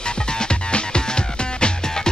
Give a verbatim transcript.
(no speech)